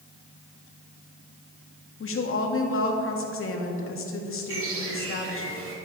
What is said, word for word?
We shall all be well cross-examined as to the state of the establishment.